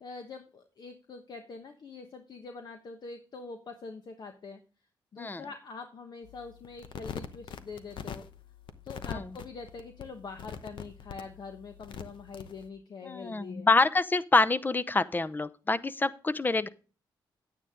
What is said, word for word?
अ, जब एक कहते हैं ना कि ये सब चीज़ें बनाते हो तो एक तो वो पसंद से खाते हैं, दूसरा हुँ, आप हमेशा उसमें एक हेल्दी ट्विस्ट दे देते हो, तो हुँ, आपको भी रहता है कि चलो बाहर का नहीं खाया, घर में कम से कम हाइजीनिक है, हेल्दी हुँ। है। बाहर का सिर्फ़ पानी पूरी खाते हैं हम लोग, बाकी सब कुछ मेरे